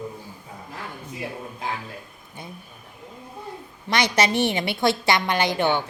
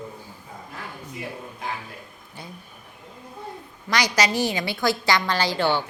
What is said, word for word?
น้าผมเสียโดนตาลเลยไม่ตานี่นะไม่ค่อยจำอะไรดอก